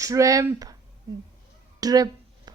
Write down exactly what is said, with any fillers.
shrimp drip